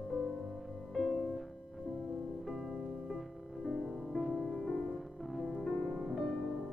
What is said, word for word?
(no speech)